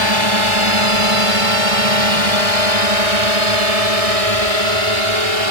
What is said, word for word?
(no speech)